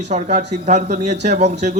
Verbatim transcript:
সরকার সিদ্ধান্ত নিয়েছে এবং সেগুলো